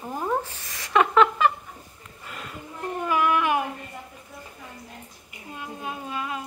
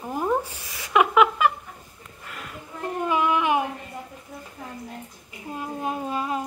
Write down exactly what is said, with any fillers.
off. Wow. Wow, wow, wow.